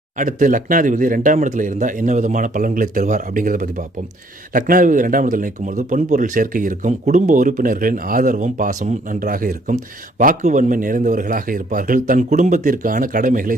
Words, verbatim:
அடுத்து லக்னாதிபதி ரெண்டாம் இடத்துல இருந்தால் என்ன விதமான பலன்களை தருவார் அப்படிங்கிறத பற்றி பார்ப்போம். லக்னாதிபதி ரெண்டாம் இடத்துல நிற்கும்போது பொன்பொருள் சேர்க்கை இருக்கும். குடும்ப உறுப்பினர்களின் ஆதரவும் பாசமும் நன்றாக இருக்கும். வாக்குவன்மை நிறைந்தவர்களாக இருப்பார்கள். தன் குடும்பத்திற்கான கடமைகளை